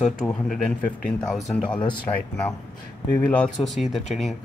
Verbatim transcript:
two hundred fifteen thousand dollars right now. We will also see the trading